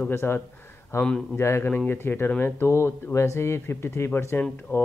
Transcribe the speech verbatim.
के साथ हम जाया करेंगे थिएटर में। तो वैसे ही तिरेपन परसेंट